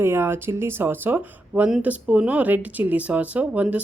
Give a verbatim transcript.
chilli sauce, ಒಂದು spoon red chilli sauce, ಒಂದು